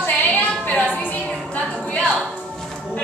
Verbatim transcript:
Pero así sin tanto cuidado.